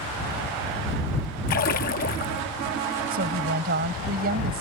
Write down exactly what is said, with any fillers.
So he went on to the youngest